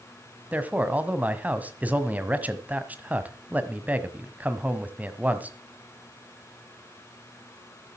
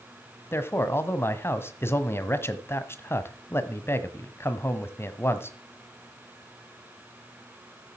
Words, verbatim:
Therefore, although my house is only a wretched thatched hut, let me beg of you to come home with me at once."